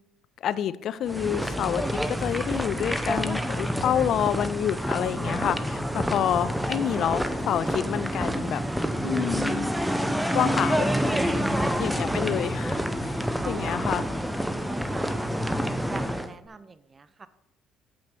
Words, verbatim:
อดีต ก็คือเสาร์อาทิตย์ก็จะได้อยู่ด้วยกัน เฝ้ารอวันหยุด อะไรอย่างเงี้ยค่ะ แต่พอไม่มีแล้ว เสาร์อาทิตย์มันกลายเป็นแบบ ว่างเปล่า อย่างเงี้ยไปเลย อย่างเงี้ยค่ะ อยากจะแนะนำอย่างเงี้ยค่ะ